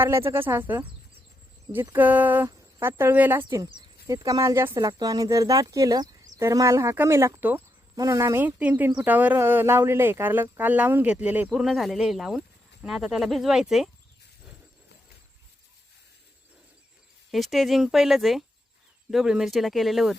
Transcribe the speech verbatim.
कारल्याचं कसं असतं, जितकं पातळ वेल असतील तितका माल जास्त लागतो आणि जर दाट केलं तर माल हा कमी लागतो. म्हणून आम्ही तीन तीन फुटावर लावलेलं आहे. कारलं काल लावून घेतलेलं आहे, पूर्ण झालेलं आहे लावून. आणि आता त्याला भिजवायचं आहे. हे स्टेजिंग पहिलंच आहे, ढोबळी मिरचीला केलेलं होतं.